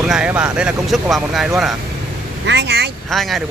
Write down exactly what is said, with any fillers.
Một ngày các bà, đây là công sức của bà một ngày luôn à? Hai ngày. Hai ngày được